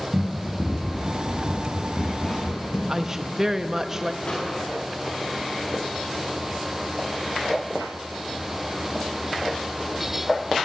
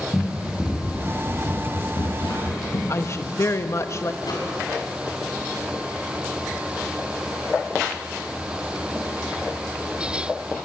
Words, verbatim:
I should very much like